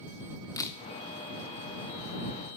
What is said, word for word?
(no speech)